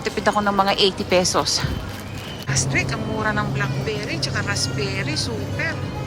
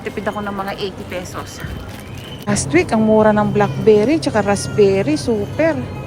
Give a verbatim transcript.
Tipid ako ng mga eighty pesos. Last week, ang mura ng blackberry tsaka raspberry. Super.